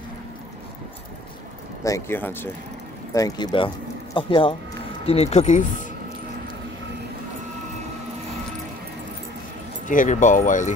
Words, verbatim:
Thank you, Hunter. Thank you, Belle. Oh, yeah. Do you need cookies? Do you have your ball, Wiley?